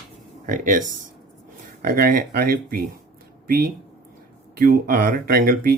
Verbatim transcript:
है एस, हा काय आहे P, P Q R, triangle P